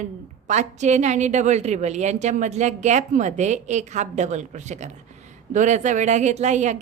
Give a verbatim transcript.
पाच चेन आणि डबल ट्रिबल यांच्यामधल्या गॅपमध्ये एक हाफ डबल क्रोशे करा. दोऱ्याचा वेढा घेतला, या